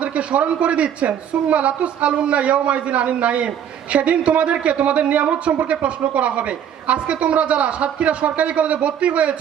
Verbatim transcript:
তোমাদেরকে স্মরণ করে দিচ্ছেন সুম্মা লাতুসআলুন্না ইয়াওমাইযিন আনিন নাঈম, সেদিন তোমাদেরকে তোমাদের নিয়ামত সম্পর্কে প্রশ্ন করা হবে। আজকে তোমরা যারা সাতক্ষীরা সরকারি কলেজে ভর্তি হয়েছে